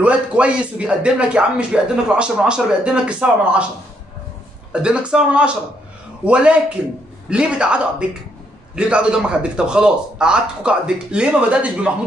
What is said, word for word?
الواد كويس وبيقدم لك يا عم، مش بيقدم لك العشرة من عشرة، بيقدم لك السبعة من عشرة. بيقدم لك السبعة من عشرة، ولكن ليه بتقعدوا على الدكة؟ ليه بتقعدوا جنبك على الدكة؟ طب خلاص قعدت كوكا على الدكة، ليه ما بدأتش بمحمود